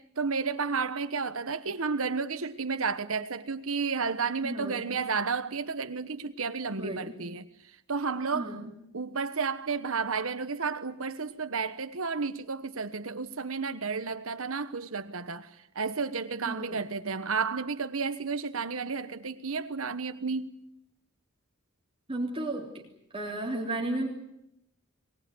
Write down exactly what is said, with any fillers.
तो मेरे पहाड़ में क्या होता था कि हम गर्मियों की छुट्टी में जाते थे अक्सर, क्योंकि हल्द्वानी में तो हम्म। गर्मियां ज्यादा होती है, तो गर्मियों की छुट्टियां भी लंबी वही। पड़ती है। तो हम हम्म। लोग ऊपर से अपने भा, भाई बहनों के साथ ऊपर से उस पर बैठते थे और नीचे को फिसलते थे। उस समय ना डर लगता था ना कुछ लगता था। ऐसे उजट काम भी हम्म। करते थे हम। आपने भी कभी ऐसी कोई शैतानी वाली हरकतें की है पुरानी अपनी? हम तो अ, हल्द्वानी में